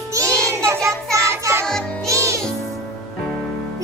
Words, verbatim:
तीन दशक सात सौ तीस